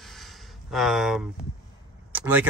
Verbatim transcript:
Um, like